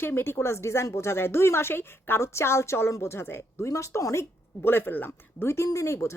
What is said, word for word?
চারটে meticulous design বোঝা যায়, দুই মাসেই কারো চাল চলন বোঝা যায়। দুই মাস তো অনেক বলে ফেললাম, দুই তিন দিনেই বোঝা